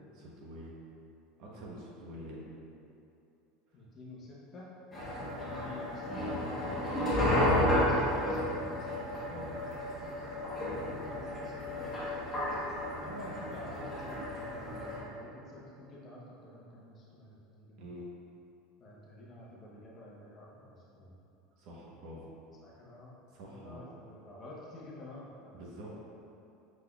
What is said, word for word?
ستة وية، أكثر من ستة وية. ميتين وستة ممكن تعرف كمان كام مسطول هيديلك، امم فتقريبا هتبقى الإجابة أربع مسطول. صح، برافو. صح كده؟ اه صح، كل ده اه. أعرف في الرياضة، رياضات كتير جدا اه. بالظبط.